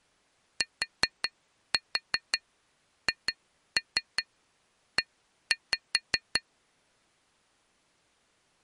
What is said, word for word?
(no speech)